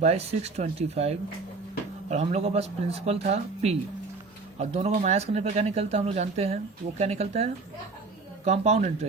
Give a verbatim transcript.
By six twenty five और हम लोग के पास प्रिंसिपल था P और दोनों को माइनस करने पर क्या निकलता है हम लोग जानते हैं, वो क्या निकलता है कंपाउंड इंटरेस्ट।